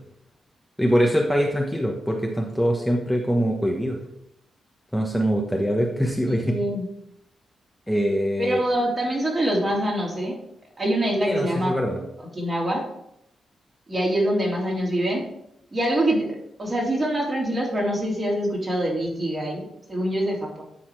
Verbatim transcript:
Y por eso el país es tranquilo, porque están todos siempre como cohibidos. Entonces no me gustaría haber crecido ahí. Sí. Eh, Pero también son de los más sanos, ¿eh? Hay una isla sí, que se no sé si es llama verdad. Okinawa y ahí es donde más años viven. Y algo que, o sea, sí son más tranquilos, pero no sé si has escuchado del Ikigai. Según yo es de Japón.